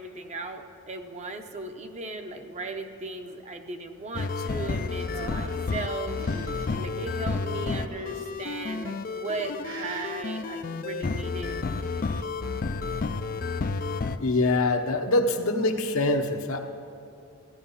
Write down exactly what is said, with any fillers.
everything out at once. So even like writing things I didn't want to admit to myself, like it helped me understand like what I like really needed. Yeah, that, that's that makes sense. It's a,